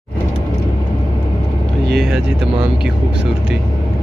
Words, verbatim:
तो ये है जी तमाम की खूबसूरती।